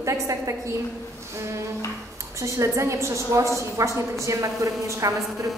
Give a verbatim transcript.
W tekstach takim mm, prześledzenie przeszłości właśnie tych ziem, na których mieszkamy, z których